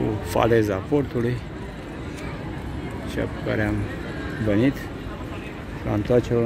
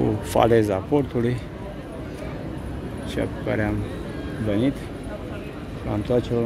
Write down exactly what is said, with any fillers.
cu faleza portului și pe care am venit la întoarcerea